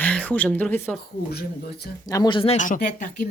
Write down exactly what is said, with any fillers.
Хужим, другий сорт. Хужим, доця. А може, знаєш, що? А те таким